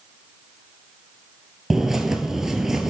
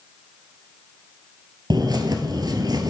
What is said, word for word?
(no speech)